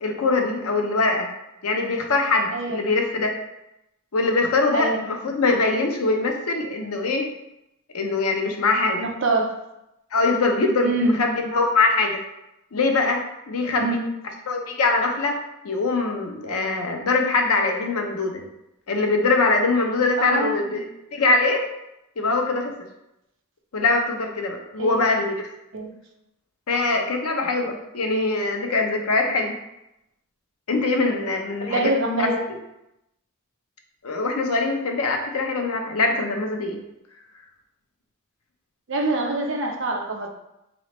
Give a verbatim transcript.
الكرة دي أو الورقة، يعني بيختار حد اللي بيلف ده، واللي بيختاره ده المفروض ما يبينش ويمثل إنه إيه، إنه يعني مش معاه حاجة، مختار أو يفضل يفضل مخبي إن هو معاه حاجة. ليه بقى؟ ليه يخبي؟ عشان هو بيجي على غفلة يقوم آه ضارب حد على إيدين ممدودة، اللي بيتضرب على إيدين ممدودة ده فعلا تيجي عليه يبقى هو كده خسر، واللعبة بتفضل كده بقى، هو بقى اللي بيخسر. فكانت لعبة حلوة يعني، دي كانت ذكريات حلوة. انت ايه من من الحاجات اللي بتاعتك واحنا صغيرين؟ كان في العاب كتير حلوه بنلعبها. لعبه الغمازه دي ايه؟ لعبة الغمازة دي أنا عرفتها على كفر